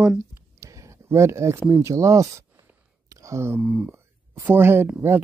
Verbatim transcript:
Red X means your loss. Um, forehead, red